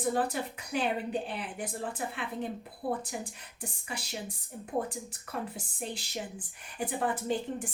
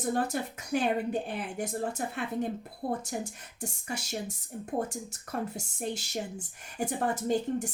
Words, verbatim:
There's a lot of clearing the air. There's a lot of having important discussions, important conversations. It's about making decisions.